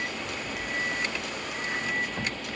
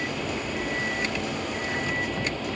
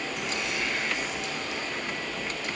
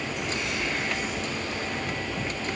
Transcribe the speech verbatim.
(no speech)